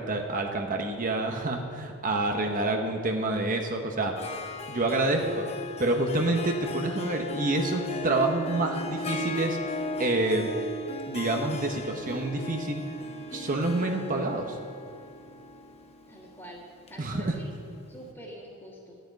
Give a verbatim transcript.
a alcantarilla, a arreglar algún tema de eso, o sea, yo agradezco, pero justamente te pones a ver, y esos trabajos más difíciles, eh, digamos, de situación difícil, son los menos pagados. Tal cual, tal cual.